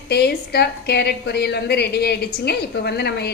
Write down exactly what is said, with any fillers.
டேஸ்ட்டாக கேரட் பொரியல் வந்து ரெடி ஆகிடுச்சுங்க. இப்போ வந்து நம்ம